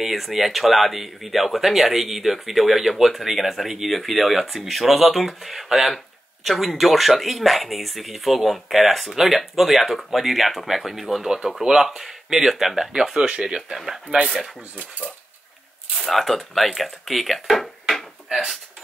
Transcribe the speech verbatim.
nézni ilyen családi videókat. Nem ilyen régi idők videója, ugye volt régen ez a régi idők videója című sorozatunk, hanem csak úgy gyorsan, így megnézzük, így vlogon keresztül. Na ugye, gondoljátok, majd írjátok meg, hogy mit gondoltok róla. Miért jöttem be? Ja, fölsőért jöttem be. Melyiket húzzuk fel? Látod? Melyiket? Kéket. Ezt.